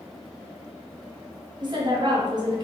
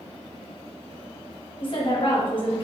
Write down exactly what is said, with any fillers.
He said that route was an